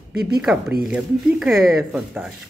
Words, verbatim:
Bibica brilha, Bibica é fantástico.